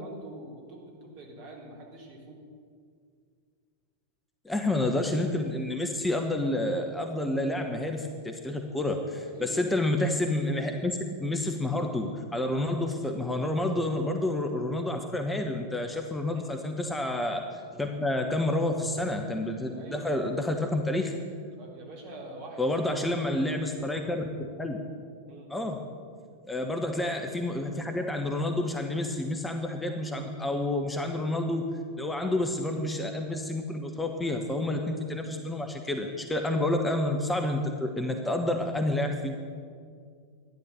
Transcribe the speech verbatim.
انتوا توب التوب يا جدعان، محدش يفوق. احنا ما نقدرش ننكر ان ميسي افضل افضل لاعب مهاري في في تاريخ الكره. بس انت لما بتحسب مح- ميسي ميسي في مهارته على رونالدو، في ما هو رونالدو برضه، رونالدو على فكره مهاري. انت شايف رونالدو في ألفين وتسعة كم كم مراوغه في السنه، كان بت- ايوه دخل دخلت رقم تاريخي. يا باشا، هو واحد برضه عشان لما وثمانين اللعب سترايكر اتقل. مم. اه. آه، برضه هتلاقي في في حاجات عند رونالدو مش عند ميسي. ميسي عنده حاجات مش عند، او مش عند رونالدو اللي هو عنده، بس برضه مش ميسي ممكن يبقى متفوق فيها. فهم الاثنين في تنافس بينهم. عشان كده مش كده انا بقول لك انا صعب انك انك تقدر انهي لاعب فيهم.